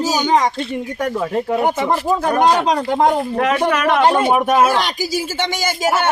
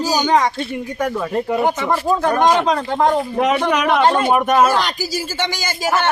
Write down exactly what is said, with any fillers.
અમે આખી જિંદગી તાર દોઢે કરો તમારે કોણ કરવા પણ તમારું આખી જિંદગી તમે યાદ દેતા